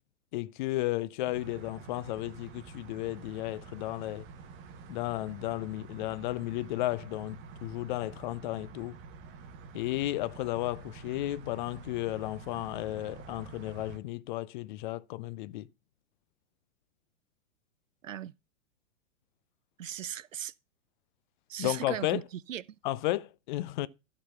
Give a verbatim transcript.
et que euh, tu as eu des enfants, ça veut dire que tu devais déjà être dans les, dans, dans le, mi- dans, dans le milieu de l'âge, donc toujours dans les trente ans et tout. Et après avoir accouché, pendant que euh, l'enfant euh, est en train de rajeunir, toi, tu es déjà comme un bébé. Ah oui. Ce serait, ce ce Donc, serait en quand même fait, compliqué. en fait,